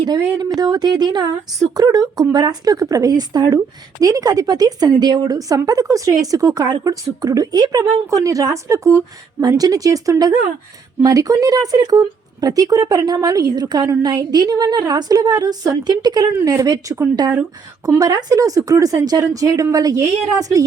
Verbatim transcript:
ఇరవై ఎనిమిదవ తేదీన శుక్రుడు కుంభరాశిలోకి ప్రవేశిస్తాడు. దీనికి అధిపతి శనిదేవుడు. సంపదకు శ్రేయస్సుకు కారకుడు శుక్రుడు. ఈ ప్రభావం కొన్ని రాశులకు మంచిని చేస్తుండగా మరికొన్ని రాశులకు ప్రతికూల పరిణామాలు ఎదురుకానున్నాయి. దీనివల్ల రాశుల వారు సొంతింటికలను నెరవేర్చుకుంటారు. కుంభరాశిలో శుక్రుడు సంచారం చేయడం వల్ల ఏ ఏ రాశులు